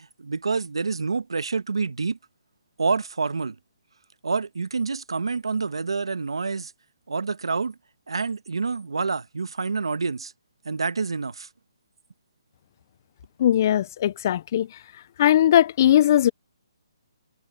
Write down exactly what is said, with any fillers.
because there is no pressure to be deep or formal, or you can just comment on the weather and noise or the crowd, and you know, voila, you find an audience, and that is enough. Yes, exactly. And that ease is